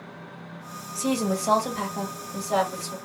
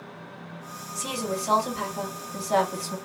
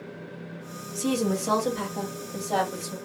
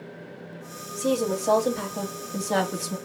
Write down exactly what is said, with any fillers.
Season with salt and pepper and serve with some